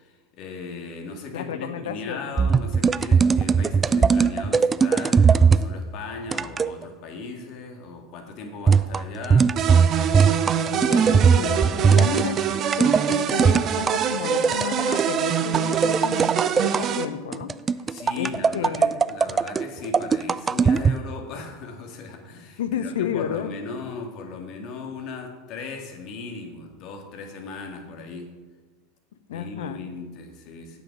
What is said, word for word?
Eh, no sé qué tienes planeado, no sé qué tienes, qué países tienes planeado visitar, solo España o otros países, o cuánto tiempo vas a estar allá. Sí, la verdad que, la verdad que sí, para irse un viaje a Europa, o sea, creo que Sí, por lo ¿verdad? menos, por lo menos unas trece mínimo, dos, tres semanas por ahí, mínimo Ajá. veinte, sí, sí.